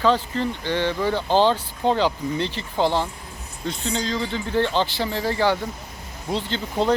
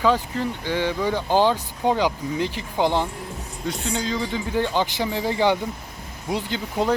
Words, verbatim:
birkaç gün e, böyle ağır spor yaptım. Mekik falan. Üstüne yürüdüm, bir de akşam eve geldim. Buz gibi kola